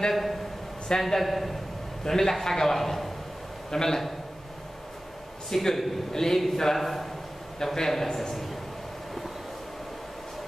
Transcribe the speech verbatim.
ستاندرد تعمل لك حاجه واحده، تعمل لك سيكيورتي اللي هي الثلاث القيم الاساسيه.